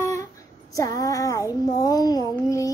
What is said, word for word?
在梦里。